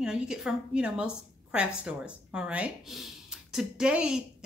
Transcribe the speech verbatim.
you know, you get from, you know, most craft stores, all right? Today,